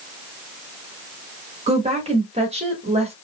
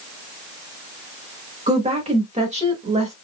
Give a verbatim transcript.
Go back and fetch it less